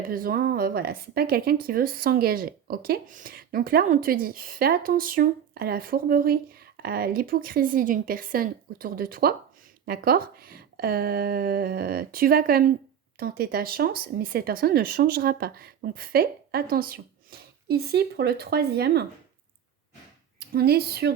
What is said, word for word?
besoin, heu, voilà, c'est pas quelqu'un qui veut s'engager, OK? Donc là, on te dit: «Fais attention à la fourberie, à l'hypocrisie d'une personne autour de toi», d'accord? Heu, tu vas quand même tenter ta chance, mais cette personne ne changera pas. Donc fais attention. Ici, pour le troisième, on est sur